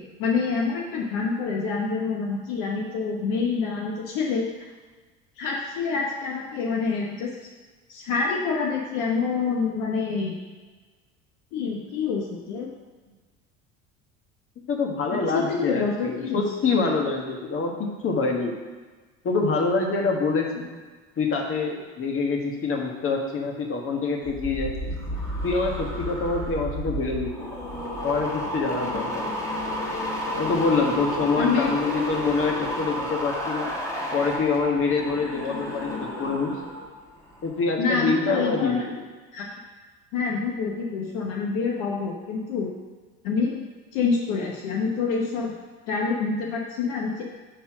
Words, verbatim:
মানে এমন একটা ভান করে যে আমি বলবো মানে কি আমি তো মেয়ে না, আমি তো ছেলে। আর সে আজকে আমাকে মানে জাস্ট শাড়ি পরা দেখি এমন মানে কি কি হয়েছে যে এটা তো ভালো মানে সত্যি লাগছে করে আর বলতো কি, কি হয়েছে? সত্যি ভালো লাগছে, আমার কিচ্ছু হয়নি। তোকে ভালো লাগছে এটা বলেছি, তুই তাতে রেগে গেছিস কিনা বুঝতে পারছি না, তুই তখন থেকে পেঁচিয়ে যাচ্ছিস। তুই আমার সত্যি কথা বল, তুই আমার সাথে বেরোবি কিনা, আমার আর কিচ্ছু জানার দরকার নেই। আমি তো বললাম তোর সময়ের মানে কাছে যদি তোর মনে হয় ঠিক করে দিতে পারছি না, পরে তুই আমার মেরে ধরে জমাতে পারিস ঠিক করে নিস, তো তুই না আজকে আমি তো বিলটা এই আমাকে দিবি। ধরনের আ- হ্যাঁ দিব দিব, শোন আমি বের হবো কিন্তু আমি চেঞ্জ করে আসি, আমি তোর এইসব ডায়লগ নিতে পারছি না, আমি